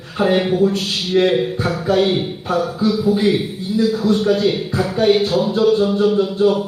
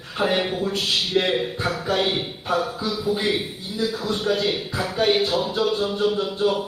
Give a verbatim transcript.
하나님의 복을 주시기에 가까이 그 복이 있는 그곳까지 가까이 점점 점점 점점